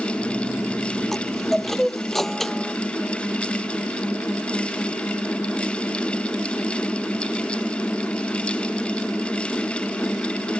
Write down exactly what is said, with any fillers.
(no speech)